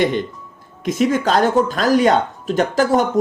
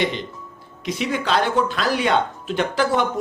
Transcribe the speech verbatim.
किसी भी कार्य को ठान लिया तो जब तक वह